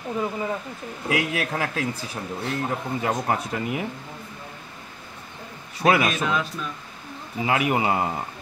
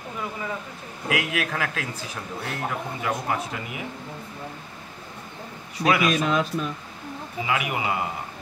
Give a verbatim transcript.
ওদের ওখানে রাখুন। এই যে এখানে একটা ইনসিশন দেবো, এই রকম যাব কাঁচিটা নিয়ে, সরে না, নাড়িও না।